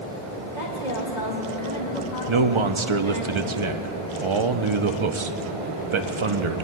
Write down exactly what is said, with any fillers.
No monster lifted its neck. All knew the hoofs that thundered